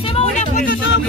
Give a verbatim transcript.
Toma una foto todo